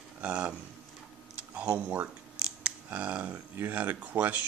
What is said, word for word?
um, homework. Uh, you had a question.